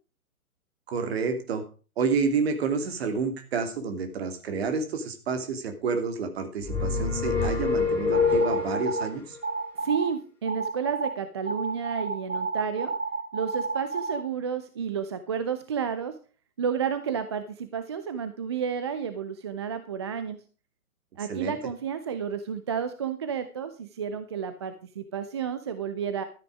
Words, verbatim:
Correcto. Oye, y dime, ¿conoces algún caso donde tras crear estos espacios y acuerdos la participación se haya mantenido activa varios años? Sí, en escuelas de Cataluña y en Ontario, los espacios seguros y los acuerdos claros lograron que la participación se mantuviera y evolucionara por años. Aquí la Excelente. confianza y los resultados concretos hicieron que la participación se volviera